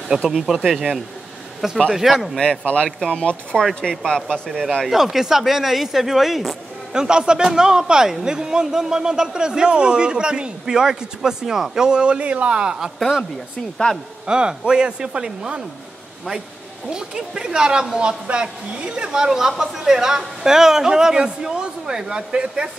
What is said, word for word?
Eu tô me protegendo. Tá se protegendo? Fa é, falaram que tem uma moto forte aí pra, pra acelerar aí. Não, fiquei sabendo aí, você viu aí? Eu não tava sabendo não, rapaz. O nego mandando, mas mandaram trezentos não, mil vídeos pra mim. Pior que, tipo assim, ó, eu, eu olhei lá a thumb, assim, sabe? Ah. Olhei assim, eu falei, mano, mas como que pegaram a moto daqui e levaram lá pra acelerar? É, eu achei... Eu fiquei ansioso, velho. Até, até